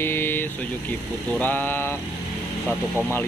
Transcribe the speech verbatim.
Suzuki Futura satu koma lima